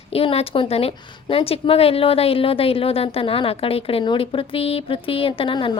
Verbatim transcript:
ಇವ್ನು ನಾಚ್ಕೊತಾನೆ. ನಾನು ಚಿಕ್ಕ ಮಗ ಎಲ್ಲೋದ ಎಲ್ಲೋದ ಎಲ್ಲೋದ ಅಂತ ನಾನು ಆ ಕಡೆ ಈ ಕಡೆ ನೋಡಿ ಪೃಥ್ವಿ ಪೃಥ್ವಿ ಅಂತ ನಾನು ನನ್ನ